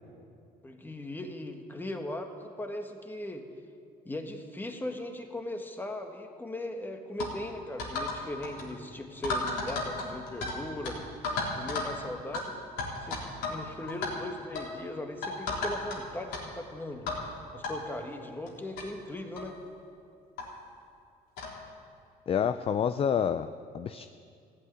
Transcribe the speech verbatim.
Porque e, e cria o hábito, parece que e é difícil a gente começar ali comer é, comer bem, né, cara? Comer diferente nesse tipo, você mudar para comer verdura, comer mais saudável. Você, nos primeiros dois, três dias ali, você fica com aquela vontade de estar comendo as porcarias de novo, que é, que é incrível, né? É a famosa abstinência,